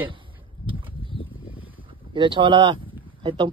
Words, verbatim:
ये अच्छा वाला एकदम